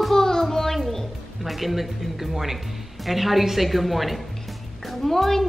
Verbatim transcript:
Good morning. Like in the in good morning. And how do you say good morning? Good morning.